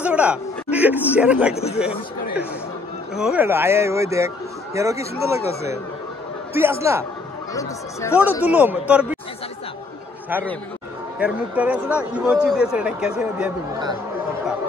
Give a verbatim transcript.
ওটা শেয়ার লাগতেছে হবে না আয় ওই দেখ এর কি সুন্দর লাগতেছে তুই আস না ফটো তুলুম তোর ছাড় এর মুখটা আছে না ইমোজি দিয়েছে এটা ক্যাসে দিয়ে দিব